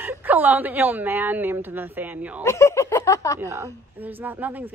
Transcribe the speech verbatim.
colonial man named Nathaniel. Yeah. And there's not, nothing's